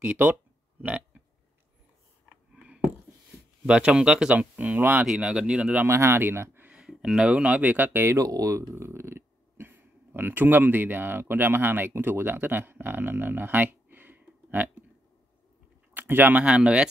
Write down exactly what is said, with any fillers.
kỳ tốt. Đấy. Và trong các cái dòng loa thì là gần như là Yamaha thì là nếu nói về các cái độ trung âm thì là con Yamaha này cũng thuộc dạng rất là, là, là, là, là hay. Đấy. Yamaha en ét